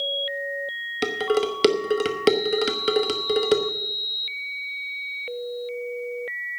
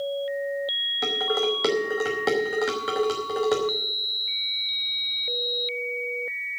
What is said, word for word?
(no speech)